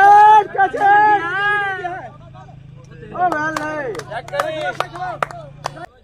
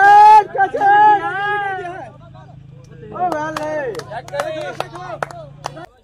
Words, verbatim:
कैसे